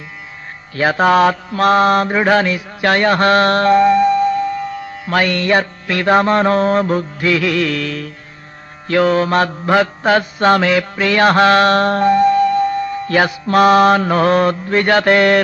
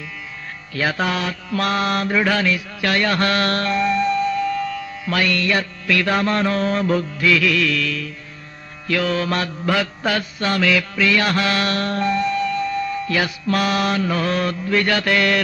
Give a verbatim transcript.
యతాత్మా దృఢనిశ్చయః మయ్యర్పితమనో బుద్ధిః యో మద్భక్తః స మే ప్రియః యస్మాన్నో ద్విజతే